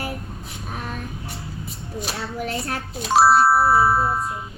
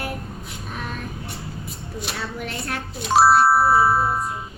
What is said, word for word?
uh, boleh satu.